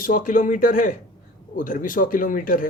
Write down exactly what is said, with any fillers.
सौ किलोमीटर है, उधर भी सौ किलोमीटर है।